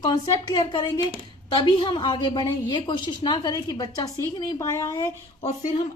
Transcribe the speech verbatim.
Concept clear करेंगे तभी हम आगे बढ़े। ये कोशिश ना करें कि बच्चा सीख नहीं पाया है और फिर हम